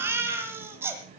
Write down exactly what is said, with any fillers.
(no speech)